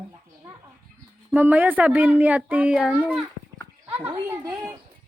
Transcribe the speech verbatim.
Mamaya sabihin ni ate ano. Uy, hindi.